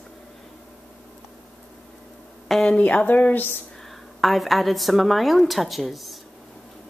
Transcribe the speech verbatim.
And the others, I've added some of my own touches.